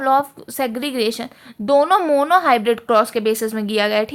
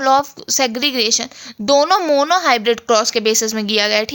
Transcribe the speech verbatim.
Law of segregation दोनों mono hybrid cross के basis में किया गया है।